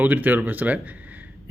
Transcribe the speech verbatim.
சௌத்ரி தேவர் பேசுகிறேன்.